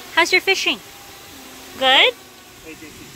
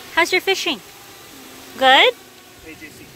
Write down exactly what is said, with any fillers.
How's your fishing? Good?